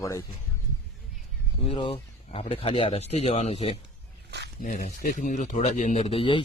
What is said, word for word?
પડે છે મિત્રો આપણે ખાલી આ રસ્તે જવાનું છે ને રસ્તેથી મિત્રો થોડા જ અંદર થઈ જાય